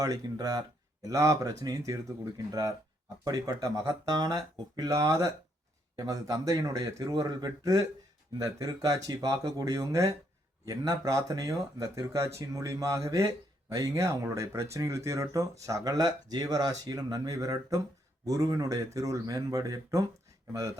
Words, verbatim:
அளிக்கின்றார், எல்லா பிரச்சனையும் தீர்த்து கொடுக்கின்றார். அப்படிப்பட்ட மகத்தான ஒப்பில்லாத எமது தந்தையினுடைய திருவருள் பெற்று இந்த திருக்காட்சி பார்க்கக்கூடியவங்க என்ன பிரார்த்தனையோ இந்த திருக்காட்சியின் மூலியமாகவே வைங்க. அவங்களுடைய பிரச்சனைகள் தீரட்டும், சகல ஜீவராசியிலும் நன்மை பெறட்டும், குருவினுடைய திருவுள் மேம்படட்டும். எமது